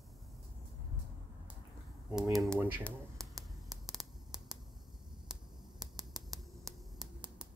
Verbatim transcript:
only in one channel.